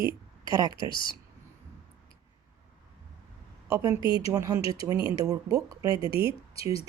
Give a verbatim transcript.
characters. Open page one hundred twenty in the workbook. Write the date, Tuesday.